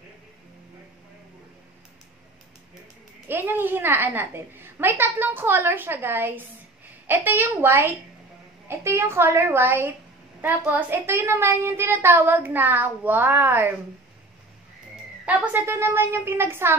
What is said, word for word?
Yan yung hihinaan natin. May tatlong color siya, guys. Ito yung white. Ito yung color white. Tapos, ito yung naman yung tinatawag na warm. Tapos, ito naman yung pinagsama